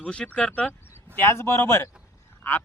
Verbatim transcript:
दूषित करतं. त्याचबरोबर